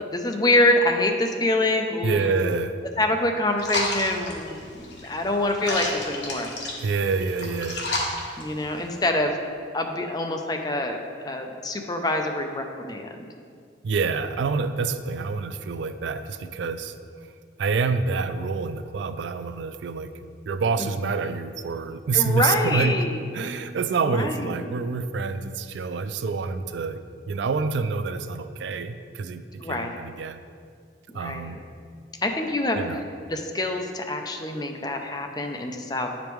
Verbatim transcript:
This is weird. I hate this feeling. Ooh, Yeah. let's have a quick conversation. I don't wanna feel like this anymore. Yeah, yeah, yeah. You know, instead of a b almost like a a supervisory reprimand. Yeah, I don't wanna that's the thing, I don't want it to feel like that just because I am that role in the club, but I don't want it to feel like your boss is mad at you for missing like Right. that's not what it's like. Right. We're we're friends, it's chill. I just don't want him to you know, I want him to know that it's not okay 'cause it it can happen Right. again. Right. Um, I think you you have know? the skills to actually make that happen and to solve